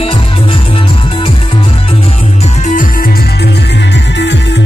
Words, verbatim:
(no speech)